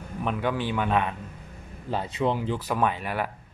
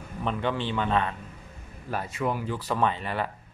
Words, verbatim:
มันก็มีมานานหลายช่วงยุคสมัยแล้วแหละ